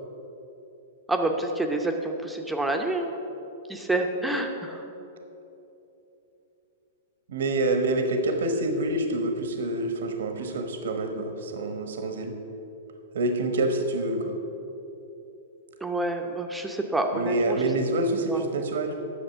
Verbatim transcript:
Ah bah peut-être qu'il y a des ailes qui ont poussé durant la nuit, hein. Qui sait? Mais, heu, mais avec la capacité de voler, je te vois plus, heu, enfin je me vois plus comme Superman quoi, sans sans ailes. Avec une cape si tu veux quoi. Ouais, bah je sais pas, Mais, heu, honnêtement je mais sais les oiseaux, c'est pas. plus naturel.